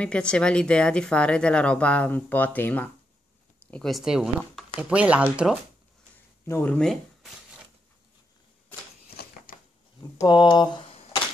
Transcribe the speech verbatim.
Mi piaceva l'idea di fare della roba un po' a tema, e questo è uno. E poi l'altro, enorme, un po'